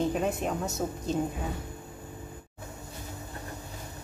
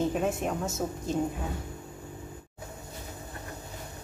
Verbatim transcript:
ก็ได้สิเอามาซุปกินค่ะ